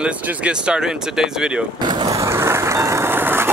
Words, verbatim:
Let's just get started in today's video.